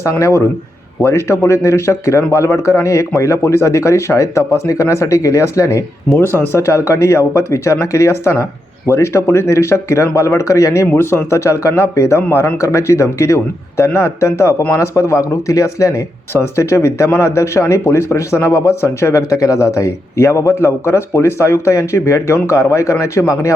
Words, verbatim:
सांगण्यावरून वरिष्ठ पोलीस निरीक्षक किरण बालवडकर आणि एक महिला पोलीस अधिकारी शाळेत तपासणी करण्यासाठी गेले असल्याने मूळ संस्थाचालकांनी याबाबत विचारणा केली असताना वरिष्ठ पोलीस निरीक्षक किरण बालवडकर यांनी मूळ संस्थाचालकांना बेदम मारहाण करण्याची धमकी देऊन त्यांना अत्यंत अपमानास्पद वागणूक दिली असल्याने संस्थेचे विद्यमान अध्यक्ष आणि पोलीस प्रशासनाबाबत संशय व्यक्त केला जात आहे। याबाबत लवकरच पोलीस आयुक्त यांची भेट घेऊन कारवाई करण्याची मागणी